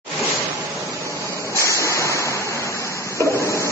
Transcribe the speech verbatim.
(no speech)